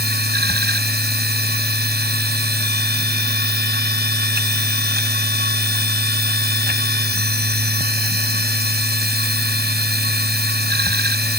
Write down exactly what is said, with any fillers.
(no speech)